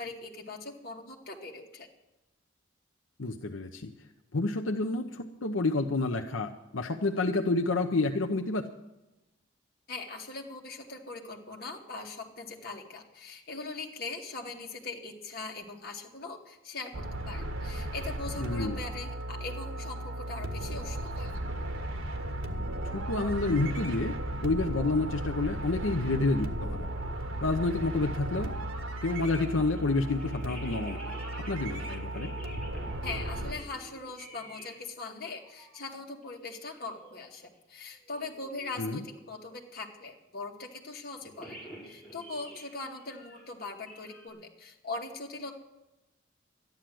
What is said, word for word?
ইতিবাচক মনোভাবটা বেড়ে ওঠে। বুঝতে পেরেছি। ভবিষ্যতের জন্য ছোট্ট পরিকল্পনা লেখা বা স্বপ্নের তালিকা তৈরি করাও কি একই রকম ইতিবাচক? হ্যাঁ, আসলে ভবিষ্যতের পরিকল্পনা বা স্বপ্নের যে তালিকা, এগুলো লিখলে সবাই নিজেদের ইচ্ছা এবং আশাগুলো শেয়ার করতে পারেন। এতে বোঝাপড়া হুম। বাড়ে আ- এবং সম্পর্কটা আরো বেশি উষ্ণ হয়। ছোট আনন্দের মুহূর্ত দিয়ে পরিবেশ বদলানোর চেষ্টা করলে অনেকেই ধীরে ধীরে যুক্ত হবে। রাজনৈতিক মতভেদ থাকলেও কেউ মজার কিছু আনলে পরিবেশ কিন্তু সাধারণত নরম হয়। আপনার কি মনে হয় এই ব্যাপারে? হ্যাঁ, আসলে হাস্যরস বা মজার কিছু আনলে সাধারণত পরিবেশটা নরম হয়ে আসে। তবে গভীর হুম। রাজনৈতিক মতভেদ থাকলে বরফটা কিন্তু সহজে গলে না। তবুও ছোট আনন্দের মুহূর্ত বারবার তৈরি করলে অনেক জটিল